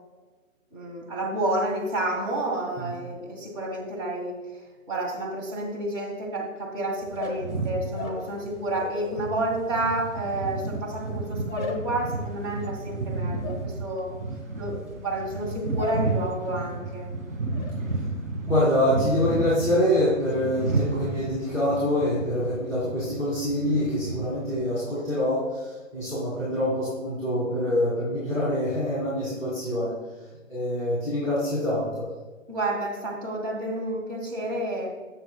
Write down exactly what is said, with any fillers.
mhmm, alla buona diciamo, e e sicuramente lei guarda, se è una persona intelligente ca capirà sicuramente, sono sono sicura. E una volta, ehm, sorpassato questo scoglio qua, secondo me andrà sempre meglio. Questo lo guarda, ne sono sicura e glielo auguro anche. Guarda, ti devo ringraziare per il tempo che mi hai dedicato e per avermi dato questi consigli che sicuramente ascolterò, insomma prenderò un po' spunto per per migliorare la mia situazione. Ehm, ti ringrazio tanto. Guarda, è stato davvero un piacere